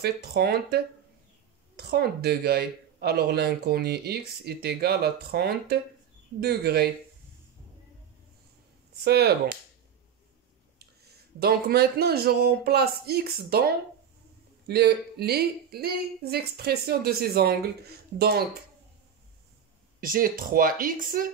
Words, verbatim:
fait trente, trente degrés. Alors l'inconnu x est égal à trente degrés. C'est bon. Donc maintenant, je remplace x dans les, les, les expressions de ces angles. Donc, j'ai trois x